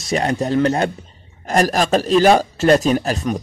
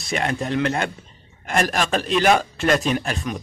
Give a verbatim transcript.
السعة نتاع الملعب على الأقل إلى ثلاثين ألف متر.